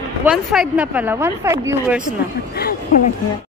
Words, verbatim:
one five na pala. one five viewers na.